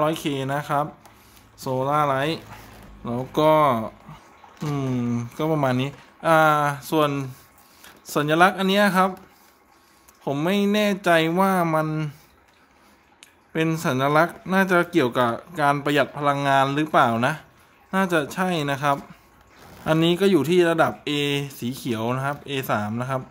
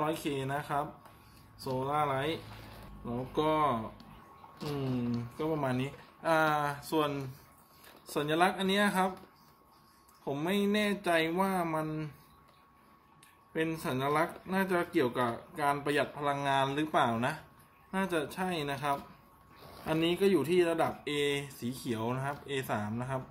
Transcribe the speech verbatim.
ร้อยเค นะครับโซล่าไลท์แล้วก็อืมก็ประมาณนี้อ่าส่วนสัญลักษณ์อันนี้ครับผมไม่แน่ใจว่ามันเป็นสัญลักษณ์น่าจะเกี่ยวกับการประหยัดพลังงานหรือเปล่านะน่าจะใช่นะครับอันนี้ก็อยู่ที่ระดับ A สีเขียวนะครับ เอ สาม นะครับ